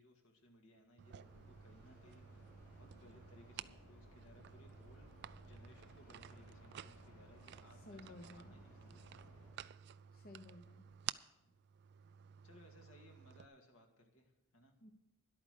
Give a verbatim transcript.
जो social media है ना, ये सबको कहीं ना कहीं बहुत गलत तरीके से इन्फ्लुएंस किया जा रहा है, पूरी होल जनरेशन को गलत तरीके से इन्फ्लुएंस किया जा रहा है। सही बोल रहे हैं, सही बोल रहे हैं। चलो वैसे सही है, मज़ा आया वैसे बात करके, है ना।